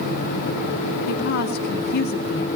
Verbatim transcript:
He paused confusedly.